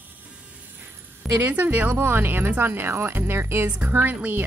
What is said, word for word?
It is available on Amazon now, and there is currently